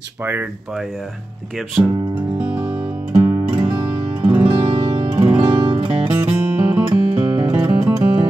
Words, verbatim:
inspired by uh, the Gibson.